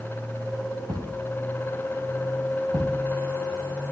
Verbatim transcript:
(no speech)